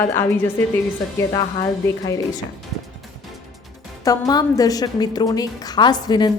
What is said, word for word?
આવી જશે તેવી શક્યતા હાલ દેખાઈ રહી છે. તમામ દર્શક મિત્રોને ખાસ વિનંતી